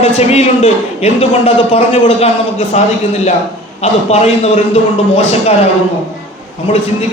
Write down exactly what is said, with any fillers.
ചെവിയിലുണ്ട്, എന്തുകൊണ്ട് അത് പറഞ്ഞു കൊടുക്കാൻ നമുക്ക് സാധിക്കുന്നില്ല? അത് പറയുന്നവർ എന്തുകൊണ്ട് മോശക്കാരാകുന്നു? നമ്മൾ ചിന്തിക്കും.